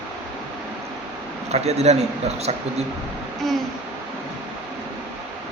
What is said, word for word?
কাটিয়ে দিলা নি চাকু দি